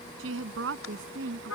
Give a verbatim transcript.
She had brought this thing